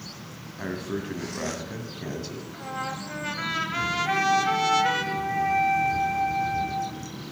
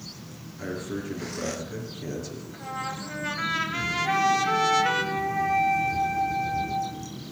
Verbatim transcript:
I refer to Nebraska, Kansas.